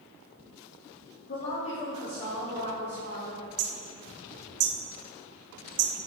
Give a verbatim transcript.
Belong before the Psalm, Father.